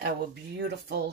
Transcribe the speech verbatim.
our beautiful